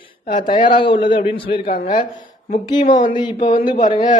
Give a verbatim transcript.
தயாராக உள்ளது அப்படின்னு சொல்லியிருக்காங்க. முக்கியமாக வந்து இப்போ வந்து பாருங்க